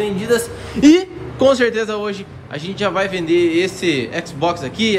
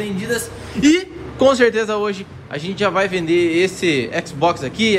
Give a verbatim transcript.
vendidas. E com certeza hoje a gente já vai vender esse Xbox aqui.